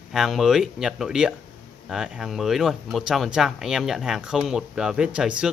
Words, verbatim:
Hàng mới Nhật nội địa. Đấy, hàng mới luôn, một trăm phần trăm. Anh em nhận hàng không một uh, vết chảy xước